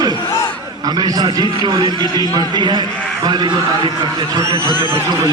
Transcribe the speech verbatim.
हमेशा जीत के और इनकी टीम बढ़ती है। वाली को तारीफ करते छोटे छोटे बच्चों को